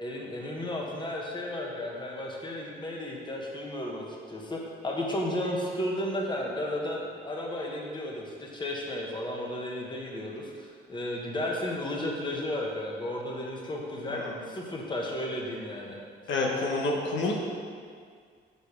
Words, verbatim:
Elim, elimin altında her şey var yani. Yani başka yere gitmeye de ihtiyaç duymuyorum açıkçası. Abi çok canım sıkıldığında kanka zaten arabayla gidiyoruz. İşte Çeşme'ye falan, orada denize gidiyoruz. Ee, giderseniz Ilıca plajı var kanka. Orada deniz çok güzel. Sıfır taş, öyle diyeyim yani. Evet, kumunu, kumun